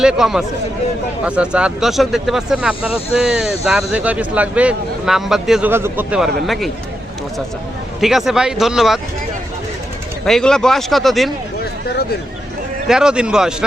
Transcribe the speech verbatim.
কম আছে। আচ্ছা আচ্ছা। আর দর্শক দেখতে পাচ্ছেন আপনার হচ্ছে যার যে কয় পিস লাগবে নাম্বার দিয়ে যোগাযোগ করতে পারবেন নাকি? আচ্ছা আচ্ছা ঠিক আছে ভাই, ধন্যবাদ ভাই। এগুলা বয়স কত দিন? তেরো দিন। তেরো দিন বয়স।